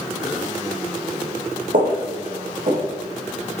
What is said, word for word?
(no speech)